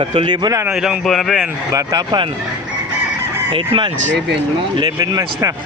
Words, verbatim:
Tatlong libo na, no? Ilang buwan na ba yan? Bata pa, no? eight months. eleven months. eleven months na.